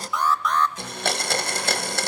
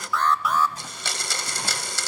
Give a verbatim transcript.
(no speech)